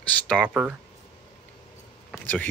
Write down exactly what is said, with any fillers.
stopper. So